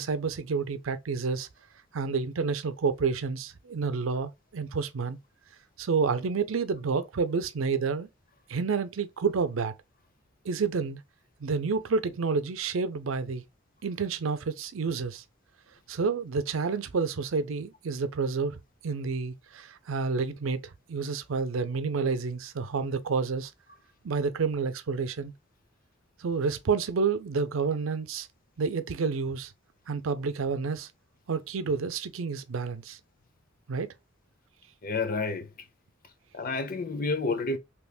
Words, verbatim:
cybersecurity practices and the international cooperations in a law enforcement. So ultimately, the dark web is neither inherently good or bad. Is it an, the neutral technology shaped by the intention of its users? So the challenge for the society is the pressure in the uh, legitimate uses while the minimalizing the harm the causes by the criminal exploitation. So responsible the governance, the ethical use, and public awareness are key to the striking is balance, right? Yeah, right. And I think we have already